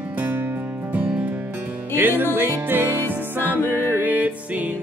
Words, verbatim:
In the late days of summer it seemed